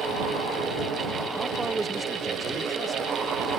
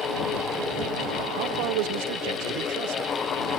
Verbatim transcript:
How far was Mister Jensen entrusted?